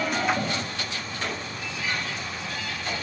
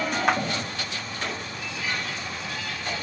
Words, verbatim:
(no speech)